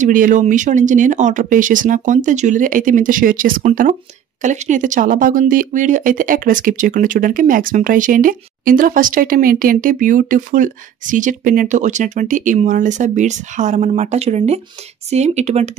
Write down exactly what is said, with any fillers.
వీడియోలో మీషో నుంచి నేను ఆర్డర్ ప్లేస్ చేసిన కొంత జ్యువెలరీ అయితే మీతో షేర్ చేసుకుంటాను. కలెక్షన్ అయితే చాలా బాగుంది. వీడియో అయితే ఎక్కడ స్కిప్ చేయకుండా చూడడానికి మాక్సిమం ట్రై చేయండి. ఇందులో ఫస్ట్ ఐటమ్ ఏంటి అంటే బ్యూటిఫుల్ సీజెడ్ పెండెంట్ తో వచ్చినటువంటి ఈ మోనాలిసా బీడ్స్ హారం అన్నమాట. చూడండి, సేమ్ ఇటువంటిది